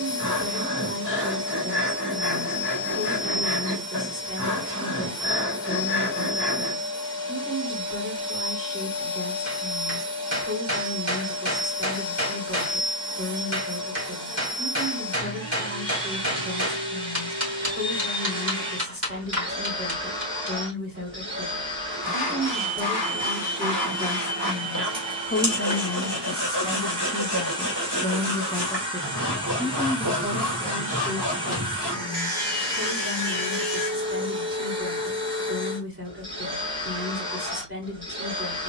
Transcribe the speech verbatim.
Butterfly-shaped dense cones, posed on the wings of a suspended tree bucket, burn without a quit. Even the butterfly-shaped dense cones, posed on the wings of a suspended tree bucket, burn without a quit. Even the butterfly-shaped dense cones, posed on the wings of a suspended tree bucket, burn without a quit. Even the butterfly-shaped dense cones, posed on the wings of a suspended tree bucket, burn without a quit. The wings of the suspended tree bucket